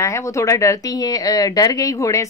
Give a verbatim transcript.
है वो थोड़ा डरती है, डर गई घोड़े